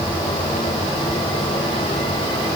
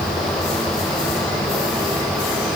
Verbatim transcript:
(no speech)